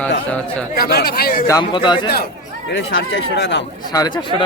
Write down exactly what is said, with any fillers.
আচ্ছা আচ্ছা দাম কত আছে? এটা সাড়ে চারশো টাকা দাম। সাড়ে চারশো টাকা